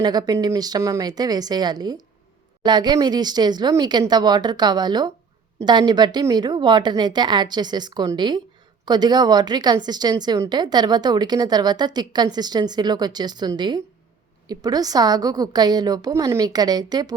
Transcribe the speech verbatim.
శనగపిండి మిశ్రమం అయితే వేసేయాలి. అలాగే మీరు ఈ స్టేజ్లో మీకు ఎంత వాటర్ కావాలో దాన్ని బట్టి మీరు వాటర్ని అయితే యాడ్ చేసేసుకోండి. కొద్దిగా వాటరీ కన్సిస్టెన్సీ ఉంటే తర్వాత ఉడికిన తర్వాత థిక్ కన్సిస్టెన్సీలోకి వచ్చేస్తుంది. ఇప్పుడు సాగు కుక్ అయ్యేలోపు మనం ఇక్కడైతే